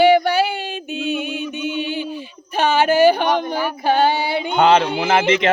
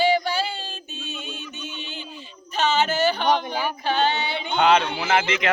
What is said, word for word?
भाई दीदी थार हम खड़ी हार मुनादी के